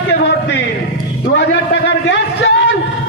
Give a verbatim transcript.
Vote দিন। দু হাজার টাকার গ্যাস চান,